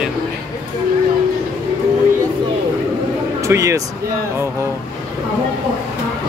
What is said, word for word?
Two years. Yeah. Oh.